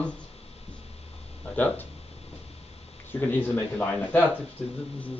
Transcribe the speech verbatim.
like that. So you can easily make a line like that if the, the, the